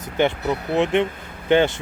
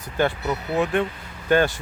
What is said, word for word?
Теж проходив, теж